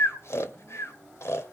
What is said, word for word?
(no speech)